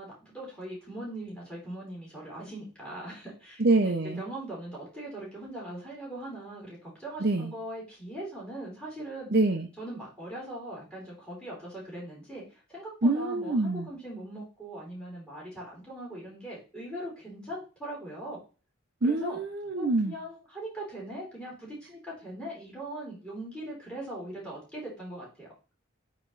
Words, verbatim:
나 또 저희 부모님이나 저희 부모님이 저를 아시니까 네 이제 네. 경험도 없는데 '어떻게 저렇게 혼자 가서 살려고 하나.' 그렇게 걱정하셨던 네. 거에 비해서는 사실은 네. 저는 막 어려서 약간 좀 겁이 없어서 그랬는지 생각보다 뭐 한국 음. 음식 못 먹고 아니면은 말이 잘 안 통하고 이런 게 의외로 괜찮더라고요. 그래서 '어 음. 그냥 하니까 되네. 그냥 부딪히니까 되네.' 이런 용기를 그래서 오히려 더 얻게 됐던 것 같아요.